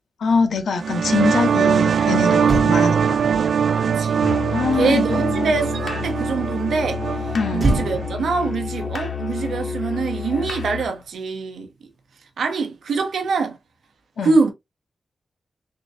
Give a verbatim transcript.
아, 내가 약간 짐작이 되는 거 말하는 거야. 그치. 걔 아, 너희 집에 수능 때 그 정도인데 우리 응. 집에였잖아. 우리 집, 어? 우리 집이었으면은 이미 난리 났지. 아니, 그저께는 응. 그